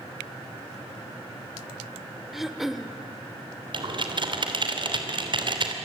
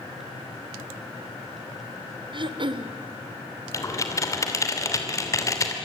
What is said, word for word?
(no speech)